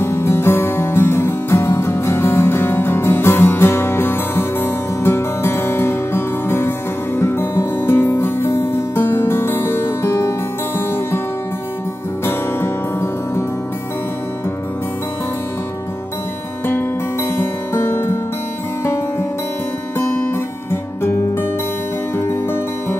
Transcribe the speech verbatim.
(no speech)